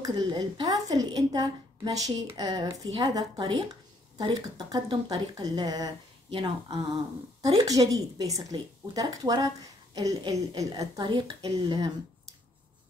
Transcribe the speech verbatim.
الباث اللي انت ماشي في هذا الطريق، طريق التقدم، طريق ال you know um, طريق جديد basically، وتركت وراك ال ال ال الطريق ال